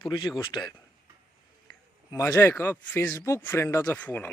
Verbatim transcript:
पूर्वीची गोष्ट आहे. माझ्या एका फेसबुक फ्रेंडाचा फोन आला.